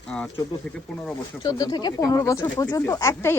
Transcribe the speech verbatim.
চোদ্দ থেকে পনেরো বছর চোদ্দ থেকে পনেরো বছর পর্যন্ত একটাই